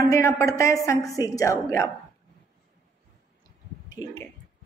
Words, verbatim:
देना पड़ता है, शंख सीख जाओगे आप। ठीक है।